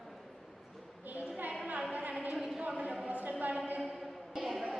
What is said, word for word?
aged ആയിട്ടുള്ള ആൾക്കാരാണെങ്കിൽ വീട്ടിലുണ്ടല്ലോ postal ballot